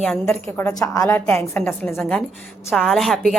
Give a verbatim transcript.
మీ అందరికీ కూడా చాలా థ్యాంక్స్ అండి. అసలు నిజంగానే చాలా హ్యాపీగా